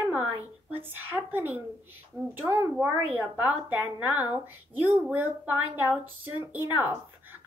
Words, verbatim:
am I? What's happening? Don't worry about that now. You will find out soon enough.